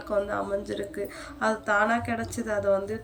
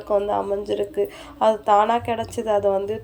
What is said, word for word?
வந்து அமைஞ்சிருக்கு. அது தானாக கிடச்சிது. அதை வந்து